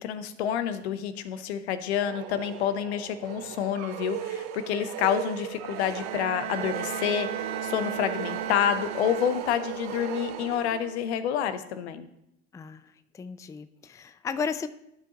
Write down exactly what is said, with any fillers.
Transtornos do ritmo circadiano também podem mexer com o sono, viu? Porque eles causam dificuldade para adormecer, sono fragmentado ou vontade de dormir em horários irregulares também. Ah, entendi. Agora você